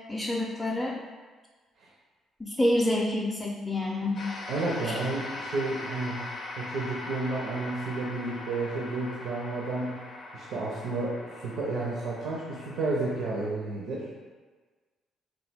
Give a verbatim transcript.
yaşadıkları seyir zevki yüksekti yani. Evet yani şey hani o çocukluğunda annesiyle birlikte yaşadığı travmadan işte aslında süper yani satranç bir süper zeka oyunudur.